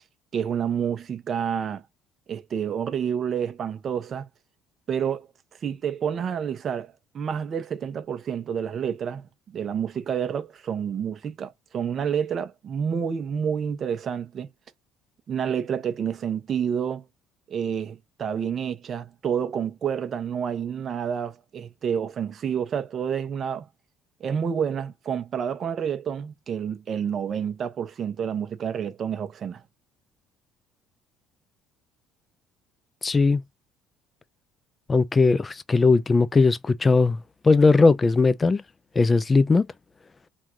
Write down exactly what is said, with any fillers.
que es una música este, horrible, espantosa, pero si te pones a analizar, más del setenta por ciento de las letras de la música de rock son música, son una letra muy, muy interesante, una letra que tiene sentido, eh, está bien hecha, todo concuerda, no hay nada este, ofensivo, o sea, todo es una... Es muy buena comparado con el reggaetón, que el, el noventa por ciento de la música de reggaetón es obscena. Sí, aunque uf, es que lo último que yo he escuchado, pues no es rock, es metal, es Slipknot.